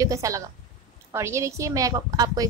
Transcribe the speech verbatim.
ये कैसा लगा। और ये देखिए मैं आपको एक